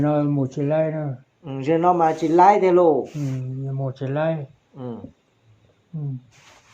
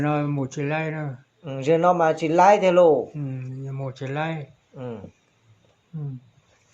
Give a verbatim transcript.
nó một chỉ lai nữa ừ, giờ nó mà chỉ lai thế lô ừ, một chỉ lai ừ. Ừ.